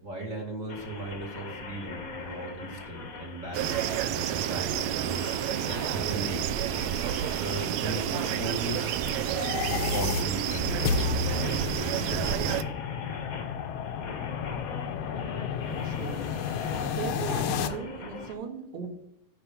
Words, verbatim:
Wild animals remind us of freedom, raw instinct, and balance in society. Similarly, the beauty of humans is responsibility and connection. So therefore, animal in its own